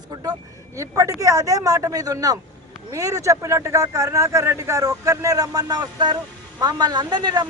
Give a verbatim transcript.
ఇప్పటికీ అదే మాట మీద ఉన్నాం. మీరు చెప్పినట్టుగా కరుణాకర్ రెడ్డి గారు ఒక్కరినే రమ్మన్నా వస్తారు, మమ్మల్ని అందరినీ రమ్మ